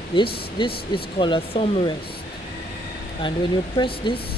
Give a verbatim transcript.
This, this is called a thumb rest. And when you press this,